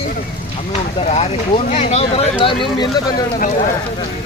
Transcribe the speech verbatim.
हमें उधर आ रहे कौन